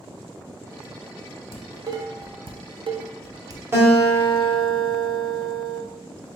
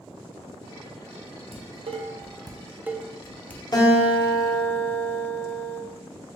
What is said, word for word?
(no speech)